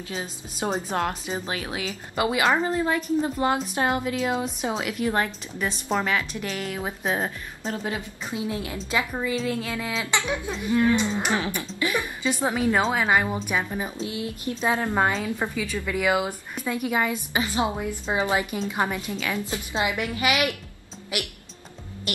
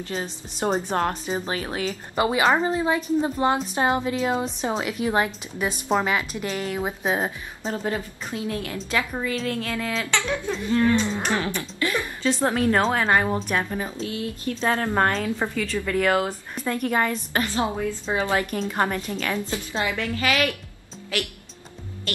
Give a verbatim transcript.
just so exhausted lately. But we are really liking the vlog style videos, so if you liked this format today with the little bit of cleaning and decorating in it, just let me know and I will definitely keep that in mind for future videos. Thank you guys as always for liking, commenting, and subscribing. Hey! Hey!